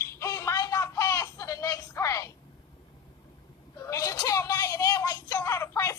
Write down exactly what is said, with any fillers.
he might not pass to the next grade. Did you tell Naya that? Why you telling her to pray